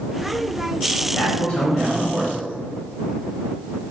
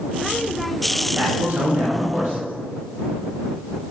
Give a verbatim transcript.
That will tone down the horse.